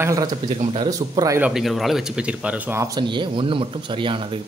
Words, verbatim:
அகல்ராஜ் வச்சிருக்க மாட்டார், super oil அப்படிங்கிற ஒரு ஆளை வச்சு வச்சிருப்பாரு. ஸோ ஆப்ஷன் ஏ ஒன்று மட்டும் சரியானது.